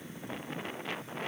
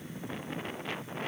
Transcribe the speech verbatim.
(no speech)